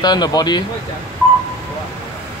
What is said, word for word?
Turn the body.